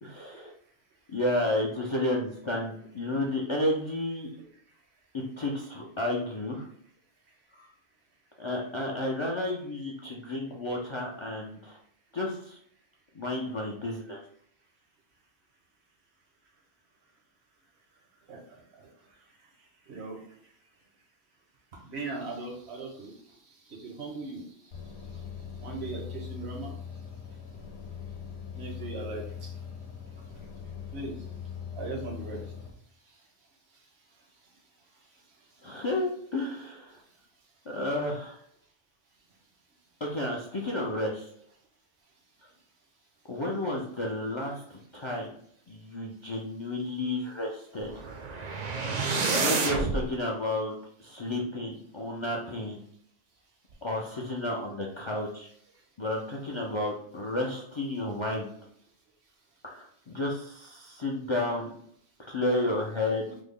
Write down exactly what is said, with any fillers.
Yeah, I totally understand. You know, the energy it takes to argue, uh, I, I'd rather use it to drink water and just mind my business. You know, being an adult, adulthood, it will humble you. One day you're chasing drama, next day you're like, please, I just want to rest. uh, okay, now speaking of rest, when was the last time you genuinely rested? Not just talking about sleeping or napping or sitting down on the couch, but I'm talking about resting your mind. Just sit down, clear your head,